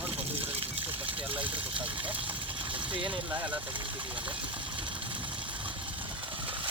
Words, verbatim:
ನೋಡ್ಬೋದು ಇದರಲ್ಲಿ ಎಷ್ಟು ಕಟ್ಟಿ ಎಲ್ಲ ಇದ್ರೆ ಗೊತ್ತಾಗುತ್ತೆ. ಎಷ್ಟು ಏನಿಲ್ಲ, ಎಲ್ಲ ತೆಗಿತಿದ್ದೀವಿ ಅಲ್ಲಿ.